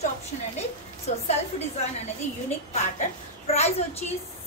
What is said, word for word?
Option అండి. So self design అనేది unique pattern. Price వచ్చి